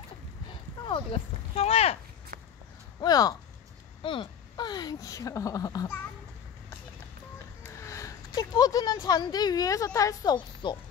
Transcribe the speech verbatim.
형아 어디 갔어? 형아! 뭐야? 응. 아, 귀여워. 킥보드는 잔디 위에서 탈 수 없어.